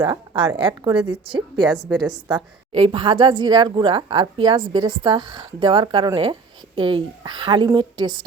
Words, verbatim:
আর add করে দিচ্ছি পেঁয়াজ বেরেস্তা। এই ভাজা জিরার গুঁড়া আর পেঁয়াজ বেরেস্তা দেওয়ার কারণে এই হালিমের টেস্ট